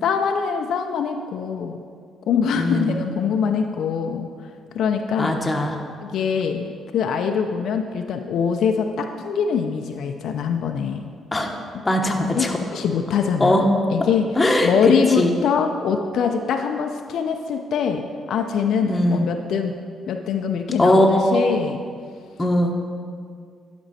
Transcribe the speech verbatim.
싸움하는 애는 싸움만 했고 공부하는 애는 공부만 했고 그러니까 맞아. 이게 그 아이를 보면 일단 옷에서 딱 풍기는 이미지가 있잖아 한 번에. 맞아 맞아. 혹시 못하잖아. 어. 이게 머리부터 옷까지 딱 한 번 스캔했을 때 아 쟤는 음. 뭐 몇 등 몇 등급 이렇게 나오듯이 어. 어.